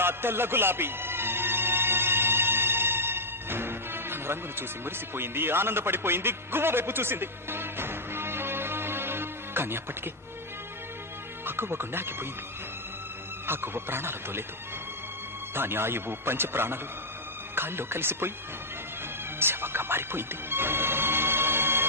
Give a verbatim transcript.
ఆ తెల్ల గులాబీ తన రంగును చూసి మురిసిపోయింది, ఆనందపడిపోయింది, గువ్వ వైపు చూసింది. కానీ అప్పటికే ఆ గువ్వకు నాకిపోయింది. ఆ గువ్వ ప్రాణాలతో లేదు. దాని ఆయువు పంచ ప్రాణాలు కాల్లో కలిసిపోయి శవంగా మారిపోయింది.